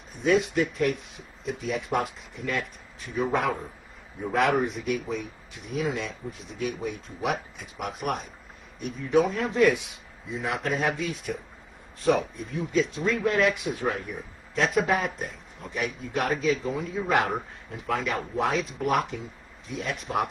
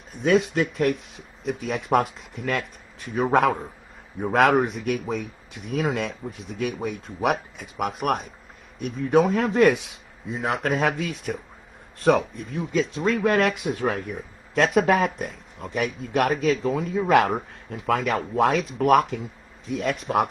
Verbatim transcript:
This dictates if the Xbox can connect to your router. Your router is the gateway to the internet, which is the gateway to what? Xbox Live. If you don't have this, you're not going to have these two. So, if you get three red X's right here, that's a bad thing, okay? You got to get go into your router and find out why it's blocking the Xbox